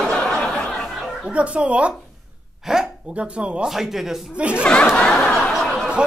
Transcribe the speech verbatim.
お客さんはえお客さんは最低です。